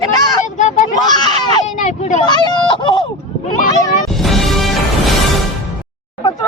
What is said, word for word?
नाही पुढे